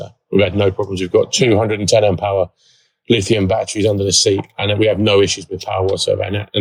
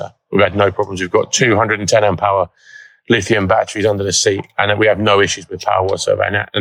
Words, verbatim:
We've had no problems. We've got two hundred ten amp hour lithium batteries under the seat, and we have no issues with power whatsoever. And, that,